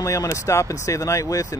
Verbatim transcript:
I'm going to stop and stay the night with. And